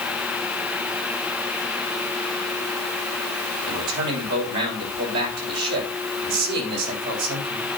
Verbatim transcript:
And turning the boat round to pull back to the ship, and seeing this, I felt something